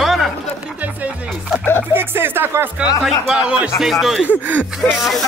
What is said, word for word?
Ana? trinta e seis é isso. Por que, que você está com as cantas igual hoje, vocês dois?